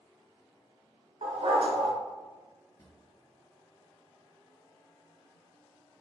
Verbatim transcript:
(no speech)